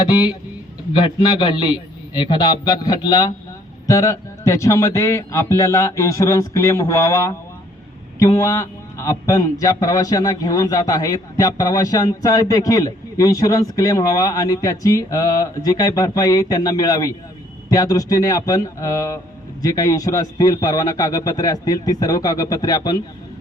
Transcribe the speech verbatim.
एखादी घटना घडली, एखादा अपघात घडला तर त्याच्यामध्ये आपल्याला इन्शुरन्स क्लेम व्हावा किंवा आपण ज्या प्रवाशांना घेऊन जात आहेत त्या प्रवाशांचा देखील इन्शुरन्स क्लेम व्हावा आणि त्याची जी काही भरपाई त्यांना मिळावी त्या दृष्टीने आपण जे काही इन्शुरन्स असतील, परवाना कागदपत्रे असतील ती सर्व कागदपत्रे आपण